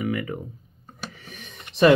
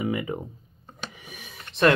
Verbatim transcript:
the middle.